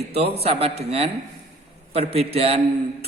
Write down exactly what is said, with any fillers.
hitung sama dengan perbedaan